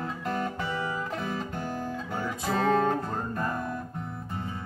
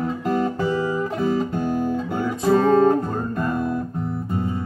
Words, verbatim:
but it's over now.